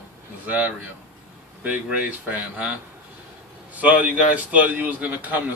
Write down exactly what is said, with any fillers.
Nazario. Big Rays fan, huh? So you guys thought you was gonna come and